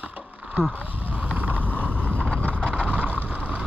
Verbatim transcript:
Huh.